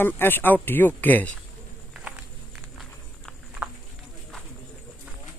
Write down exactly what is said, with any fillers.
M S Audio guys.